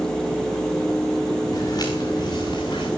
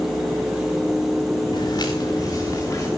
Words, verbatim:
(no speech)